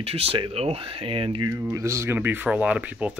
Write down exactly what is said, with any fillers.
to say though, and you this is going to be for a lot of people if